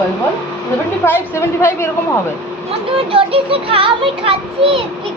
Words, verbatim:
বল seventy five seventy five এরকম হবে। যদি সে খাওয়া আমি খাচ্ছি